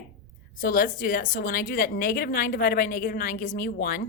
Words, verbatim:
So let's do that. So when I do that, negative nine divided by negative nine gives me one.